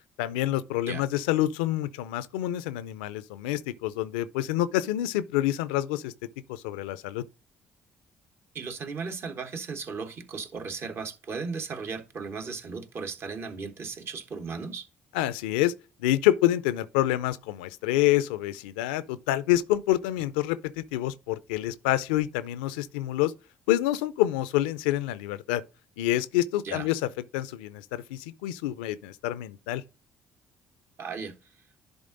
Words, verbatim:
También los problemas Ya. de salud son mucho más comunes en animales domésticos, donde, pues, en ocasiones se priorizan rasgos estéticos sobre la salud. ¿Y los animales salvajes en zoológicos o reservas pueden desarrollar problemas de salud por estar en ambientes hechos por humanos? Así es, de hecho pueden tener problemas como estrés, obesidad o tal vez comportamientos repetitivos porque el espacio y también los estímulos pues no son como suelen ser en la libertad. Y es que estos Ya, cambios afectan su bienestar físico y su bienestar mental. vaya.